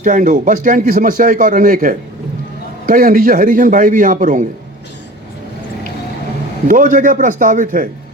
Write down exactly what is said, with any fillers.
Stand हो। Bus stand की समस्या एक और अनेक है, कई हरिजन भाई भी यहाँ पर होंगे। दो जगह प्रस्तावित है,